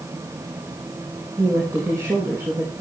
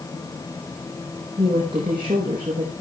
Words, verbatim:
He lifted his shoulders with a